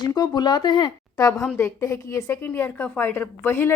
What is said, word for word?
जिनको बुलाते हैं तब हम देखते हैं कि ये सेकंड ईयर का फाइटर वही